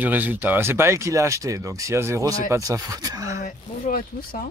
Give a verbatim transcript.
du résultat. C'est pas elle qui l'a acheté, donc s'il y a zéro, ouais. C'est pas de sa faute. Ouais, ouais. Bonjour à tous. Hein.